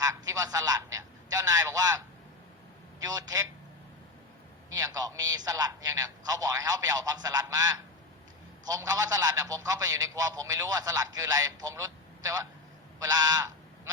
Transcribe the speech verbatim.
ผักที่ว่าสลัดเนี่ยเจ้านายบอกว่า you take อย่างก็มีสลัดอย่างเนี่ยเขาบอกให้เขาไปเอาผักสลัดมาผมคำว่าสลัดเนี่ยผมเข้าไปอยู่ในครัวผมไม่รู้ว่าสลัดคืออะไรผมรู้แต่ว่าเวลา